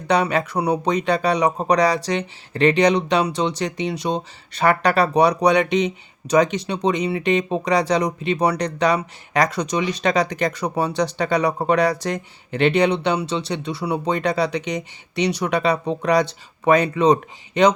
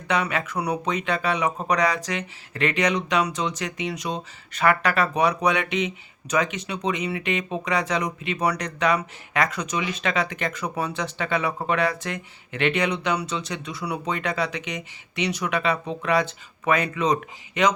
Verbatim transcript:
দাম একশো নব্বই টাকা লক্ষ্য করা আছে। রেডি আলুর দাম চলছে তিনশো ষাট টাকা গড় কোয়ালিটি। জয়কৃষ্ণপুর ইউনিটে পোকরাজ আলুর ফ্রি বন্ডের দাম একশো চল্লিশ টাকা থেকে একশো পঞ্চাশ টাকা লক্ষ্য করা আছে। রেডি আলুর দাম চলছে দুশো নব্বই টাকা থেকে তিনশো টাকা পোকরাজ পয়েন্ট লোড।